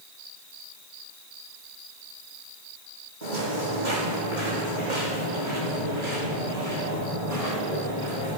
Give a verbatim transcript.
(no speech)